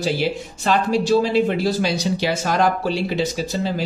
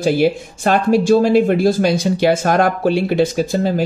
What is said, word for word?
चाहिए। साथ में जो मैंने वीडियोस मेंशन किया है सारा आपको लिंक डिस्क्रिप्शन में मिल